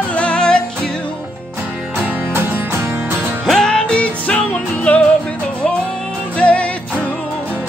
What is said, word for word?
like you. I need someone to love me the whole day through.